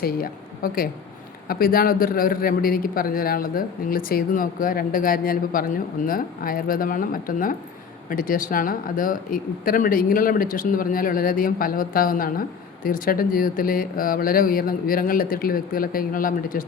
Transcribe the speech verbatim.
ചെയ്യാം. ഓക്കെ, അപ്പോൾ ഇതാണ് ഒരു ഒരു റെമഡി എനിക്ക് പറഞ്ഞു തരാനുള്ളത്. നിങ്ങൾ ചെയ്ത് നോക്കുക. രണ്ട് കാര്യം ഞാനിപ്പോൾ പറഞ്ഞു. ഒന്ന് ആയുർവേദമാണ്, മറ്റൊന്ന് മെഡിറ്റേഷനാണ്. അത് ഇത്തരം മെഡി ഇങ്ങനെയുള്ള മെഡിറ്റേഷൻ എന്ന് പറഞ്ഞാൽ വളരെയധികം ഫലവത്താവുന്നതാണ്. തീർച്ചയായിട്ടും ജീവിതത്തിൽ വളരെ ഉയർന്ന ഉയരങ്ങളിലെത്തിയിട്ടുള്ള വ്യക്തികളൊക്കെ ഇങ്ങനെയുള്ള മെഡിറ്റേഷൻ